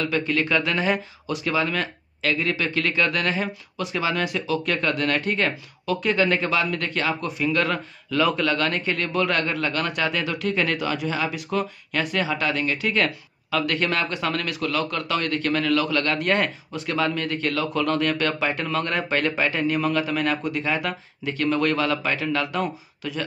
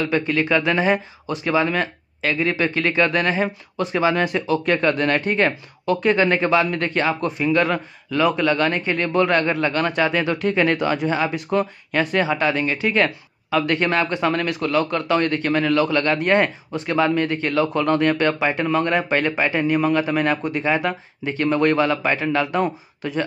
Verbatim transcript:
पे क्लिक कर देना है। उसके बाद में एग्री पे क्लिक कर देना है। उसके बाद में इसे ओके कर देना है। ठीक है, ओके करने के बाद में देखिए आपको फिंगर लॉक लगाने के लिए बोल रहा है। अगर लगाना चाहते हैं तो ठीक है, नहीं तो जो है आप इसको यहाँ से हटा देंगे। ठीक है, अब देखिए मैं आपके सामने में इसको लॉक करता हूँ। ये देखिए मैंने लॉक लगा दिया है। उसके बाद में देखिए लॉक खोल रहा हूँ तो यहाँ पे अब पैटर्न मांग रहा है। पहले पैटर्न नहीं मांगा था, मैंने आपको दिखाया था। देखिए मैं वही वाला पैटर्न डालता हूँ तो जो